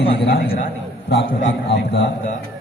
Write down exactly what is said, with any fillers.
निगरानी प्राकृतिक आपदा